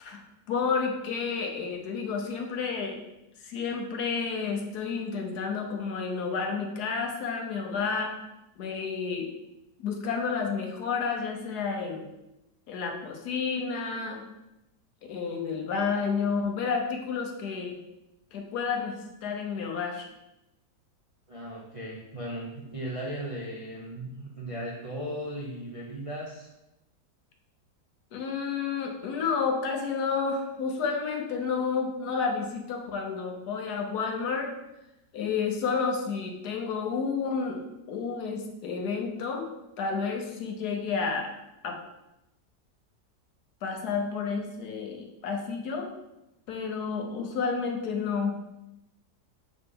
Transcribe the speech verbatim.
Porque, eh, te digo, siempre, siempre estoy intentando como innovar mi casa, mi hogar, me- buscando las mejoras, ya sea en, en la cocina, en el baño, ver artículos que, que pueda necesitar en mi hogar. Ah, ok. Bueno, y el área de, mm, de alcohol y bebidas. Mm, no, casi no. Usualmente no, no la visito cuando voy a Walmart. Eh, solo si tengo un, un este, evento, tal vez si llegue a, a pasar por ese pasillo, pero usualmente no.